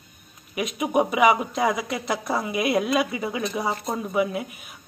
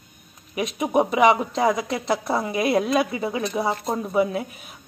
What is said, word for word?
ಎಷ್ಟು ಗೊಬ್ಬರ ಆಗುತ್ತೆ ಅದಕ್ಕೆ ತಕ್ಕಂಗೆ ಎಲ್ಲ ಗಿಡಗಳಿಗೆ ಹಾಕ್ಕೊಂಡು ಬನ್ನಿ.